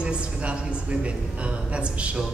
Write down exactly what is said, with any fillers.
exist without his women, uh, that's for sure.